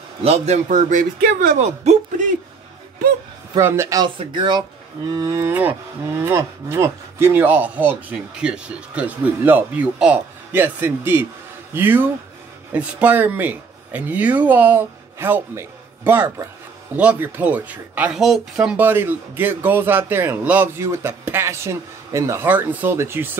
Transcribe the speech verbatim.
Love them fur babies. Give them a boopity boop from the Elsa girl. Mwah, mwah, mwah. Giving you all hugs and kisses because we love you all. Yes, indeed. You inspire me and you all help me. Barbara, love your poetry. I hope somebody get, goes out there and loves you with the passion and the heart and soul that you so